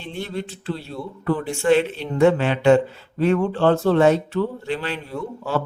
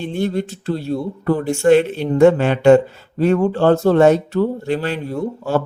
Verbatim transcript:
We leave it to you to decide in the matter. We would also like to remind you of